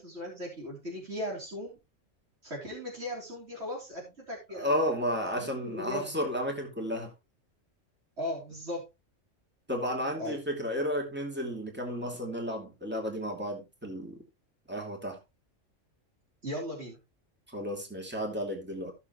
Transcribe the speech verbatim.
سؤال ذكي، قلت لي فيها رسوم، فكلمة ليها رسوم دي خلاص اديتك اه ما عشان بداية. احصر الاماكن كلها. اه بالظبط. طب انا عندي طيب فكرة، ايه رأيك ننزل نكمل مثلا نلعب اللعبة دي مع بعض في القهوة تحت؟ يلا بينا. خلاص ماشي، هعدي عليك دلوقتي.